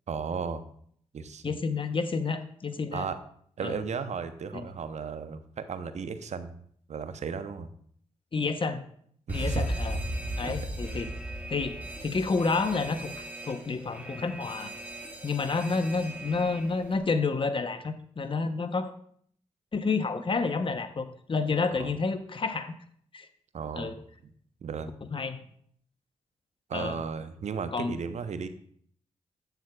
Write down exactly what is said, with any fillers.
Ồ, yes. Jason á, Jason á, Jason á. À, em em Ừ. nhớ hồi tiểu học đại học là phát âm là e ét xanh, và là bác sĩ đó đúng không? Jason, Jason ờ đấy thì thì thì thì cái khu đó là nó thuộc thuộc địa phận của Khánh Hòa, nhưng mà nó nó nó nó nó, nó trên đường lên Đà Lạt á, nên nó nó có cái khí hậu khá là giống Đà Lạt luôn, lên trên đó tự nhiên Ồ, thấy khác hẳn. ồ, Ừ, được. cũng hay. Ờ, Ờ, nhưng mà cái địa còn điểm đó thì đi